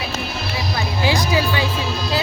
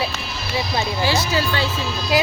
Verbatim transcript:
ಎಷ್ಟು ಎಲ್ ಬೈಸಿಂದು